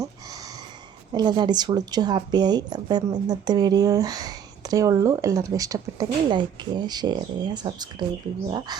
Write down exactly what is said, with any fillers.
എല്ലാവരും അടിച്ചു പൊളിച്ചു ഹാപ്പിയായി. അപ്പം ഇന്നത്തെ വീഡിയോ ഇത്രയേ ഉള്ളൂ. എല്ലാവർക്കും ഇഷ്ടപ്പെട്ടെങ്കിൽ ലൈക്ക് ചെയ്യുക, ഷെയർ ചെയ്യുക, സബ്സ്ക്രൈബ് ചെയ്യുക.